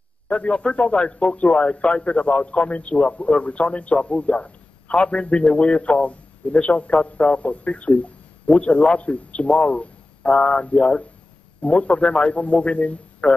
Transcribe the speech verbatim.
The operators I spoke to are excited about coming to uh, returning to Abuja, having been away from the nation's capital for six weeks, which elapses tomorrow, and they are, most of them are even moving in